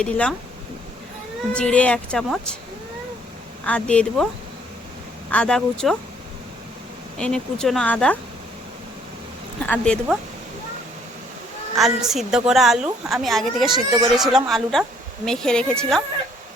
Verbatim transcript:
দিলাম জিরে এক চামচ আর দিয়ে দেবো আদা কুচো, এনে কুচোনো আদা, আর দিয়ে দেবো আলু, সিদ্ধ করা আলু। আমি আগে থেকে সিদ্ধ করেছিলাম, আলুটা মেখে রেখেছিলাম।